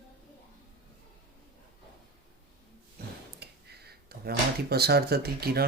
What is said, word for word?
હવે આમાંથી પસાર થતી કિરણ